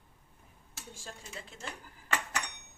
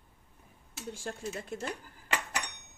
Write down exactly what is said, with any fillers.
بالشكل ده كده.